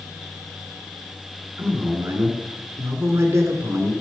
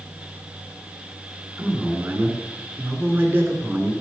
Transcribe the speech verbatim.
I don't know, man. You know, who might be at the point